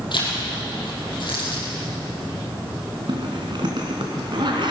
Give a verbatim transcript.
(no speech)